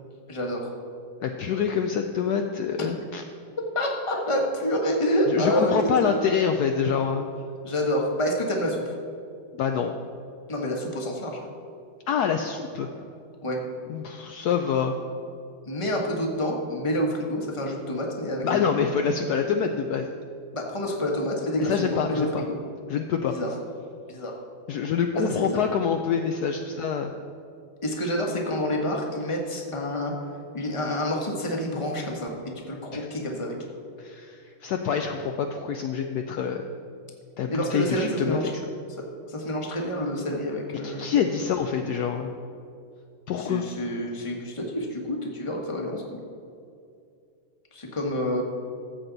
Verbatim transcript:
J'adore. La purée comme ça de tomates, heu La purée! je je Ah comprends ouais, pas j'adore. l'intérêt en fait, genre, heu J'adore. Bah, est-ce que tu aimes la soupe? Bah non. Non, mais la soupe au sens large. Ah la soupe! Ouais. Ça va. Mets un peu d'eau dedans, mets-la au frigo, ça fait un jus de tomate et avec Bah non, mais il faut de la soupe à la tomate de base. Bah, prends la soupe à la tomate, mets des Et ça glaçons j'aime dedans, pas, mets-la au j'aime pas. frigo. Je ne peux pas. Bizarre, bizarre. Je je ne Ah ça, c'est comprends pas bizarre. comment on peut aimer ça, je trouve ça Et ce que j'adore, c'est quand dans les bars, ils mettent un une un un morceau de céleri branche comme ça et tu peux le croquer comme ça avec. Ça pareil, je comprends pas pourquoi ils sont obligés de mettre, heu, ta Mais parce que le bouteille de céleri, jus de ça se tomate. mélange ça ça se mélange très bien le céleri avec, Mais qui heu qui a dit ça en fait, genre, heu? C'est Pourquoi? c'est c'est gustatif, tu goûtes et tu verras que ça va aller ensemble. C'est comme, heu